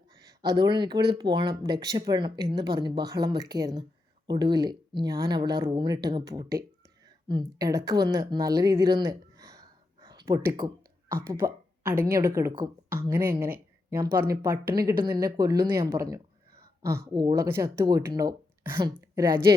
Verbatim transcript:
അതുകൊണ്ട് എനിക്കിവിടെ പോകണം, രക്ഷപ്പെടണം എന്ന് പറഞ്ഞ് ബഹളം വയ്ക്കുകയായിരുന്നു. ഒടുവിൽ ഞാൻ അവളെ ആ റൂമിലിട്ടങ്ങ് പൂട്ടി. ഇടയ്ക്ക് വന്ന് നല്ല രീതിയിലൊന്ന് പൊട്ടിക്കും, അപ്പോൾ അടങ്ങി അവിടെ കിടക്കും. അങ്ങനെ അങ്ങനെ ഞാൻ പറഞ്ഞു, പട്ടിണി കിട്ടും നിന്നെ കൊല്ലുമെന്ന് ഞാൻ പറഞ്ഞു. ആ ഓളൊക്കെ ചത്തു പോയിട്ടുണ്ടാവും. രാജേ